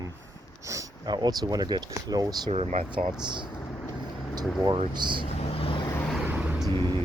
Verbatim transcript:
I also want to get closer in my thoughts towards the